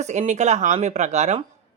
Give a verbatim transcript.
ఎన్నికల హామీ ప్రకారం